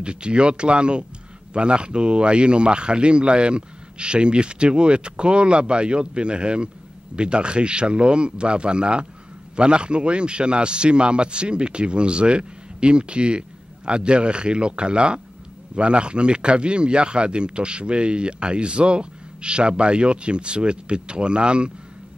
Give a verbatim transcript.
דתיות לנו, ואנחנו היינו מאחלים להם שהם יפתרו את כל הבעיות ביניהם בדרכי שלום והבנה, ואנחנו רואים שנעשים מאמצים בכיוון זה, אם כי הדרך היא לא קלה, ואנחנו מקווים יחד עם תושבי האזור שהבעיות ימצאו את פתרונן